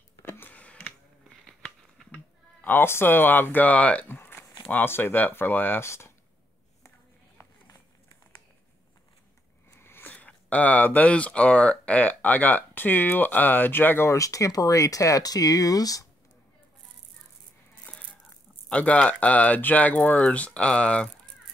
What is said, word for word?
Also, I've got, well, I'll save that for last. Uh, those are, uh, I got two uh, Jaguar's temporary tattoos. I've got uh, Jaguar's uh,